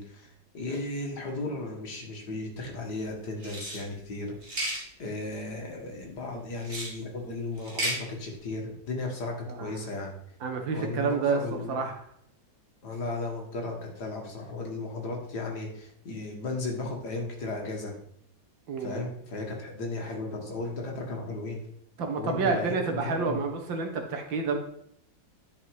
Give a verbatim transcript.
آآ الحضور مش مش بيتاخد عليه attendance يعني كتير، آآ بعض يعني الحض المحاضرات ما كانتش كتير، الدنيا بصراحة كانت آه. كويسة يعني، أنا ما فيش الكلام ده يا والمنظر اسطى ال بصراحة. آه لا، لا متجرّد كانت دلعة بصراحة، والمحاضرات يعني ي بانزل باخد أيام كتيرة أجازة، إمم. فاهم؟ فهي كانت الدنيا حلوة بس والدكاترة كانوا حلوين، طب ما وبرضه طبيعي الدنيا الدكاترة تبقى حلوة، ما بص اللي أنت بتحكيه ده